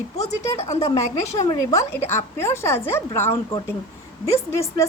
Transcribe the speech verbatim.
Deposited on the magnesium ribbon, it appears as a brown coating. This displays